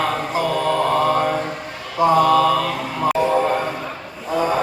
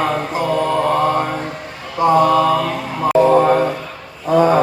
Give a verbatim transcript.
ก่อน